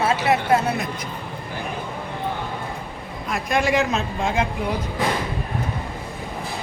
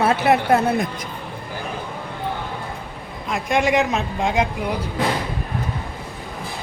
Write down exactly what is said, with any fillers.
మాట్లాడతానని వచ్చి ఆచార్యులు గారు మాకు బాగా క్లోజ్.